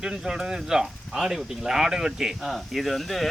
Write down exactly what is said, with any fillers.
வெட்டின்னு சொல்கிறது இதுதான். ஆடை வெட்டிங்களா? ஆடை வெட்டி. இது வந்து